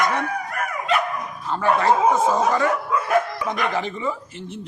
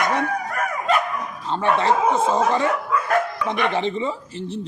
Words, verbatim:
আমরা দায়িত্ব সহকারে আপনাদের গাড়িগুলো ইঞ্জিন